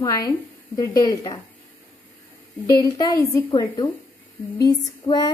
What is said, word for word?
find the delta. Delta is equal to b square